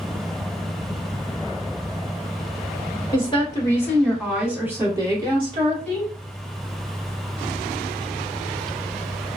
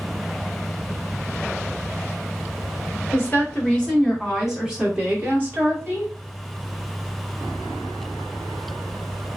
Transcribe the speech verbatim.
Is that the reason your eyes are so big? Asked Dorothy.